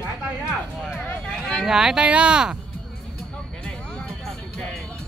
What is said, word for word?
Ngải tay nha. Ngải tay nha.